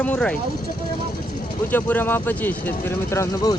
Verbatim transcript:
मुर्रा आहे उच्चपुऱ्या मापाची शेतकरी मित्रांनो बघू